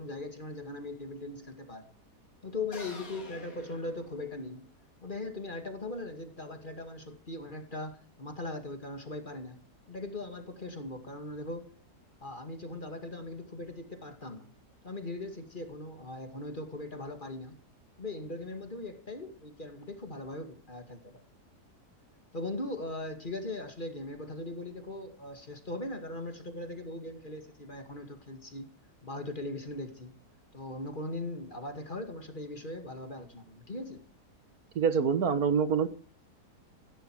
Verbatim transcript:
জায়গা ছিল না যেখানে আমি টেবিল টেনিস খেলতে পারবো। তো মানে এই দুটো খেলাটা প্রচন্ড তো খুব একটা নেই। তবে হ্যাঁ, তুমি আরেকটা কথা বলে না যে দাবা খেলাটা মানে সত্যি অনেকটা মাথা লাগাতে হয়, কারণ সবাই পারে না। এটা কিন্তু আমার পক্ষে সম্ভব, কারণ দেখো আহ, আমি যখন দাবা খেলতাম আমি কিন্তু খুব একটা জিততে পারতাম না। তো আমি ধীরে ধীরে শিখছি এখনো, আহ, এখনো তো খুব একটা ভালো পারি না। তবে ইনডোর গেমের মধ্যে ওই একটাই, ওই ক্যারামটাই খুব ভালোভাবে আহ, খেলতে পারি। তো বন্ধু আহ, ঠিক আছে, আসলে গেমের কথা যদি বলি দেখো, আহ, শেষ তো হবে না, কারণ আমরা ছোটবেলা থেকে বহু গেম খেলে এসেছি বা এখন হয়তো খেলছি বা হয়তো টেলিভিশনে দেখছি। তো অন্য কোনো দিন আবার দেখা হলে তোমার সাথে এই বিষয়ে ভালোভাবে আলোচনা করবো, ঠিক আছে? ঠিক আছে বন্ধু, আমরা অন্য কোনো